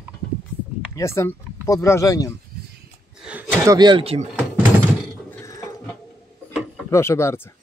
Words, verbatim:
Jestem pod wrażeniem. I to wielkim. Proszę bardzo.